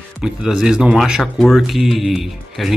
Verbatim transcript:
muitas das vezes não acha a cor que, que a gente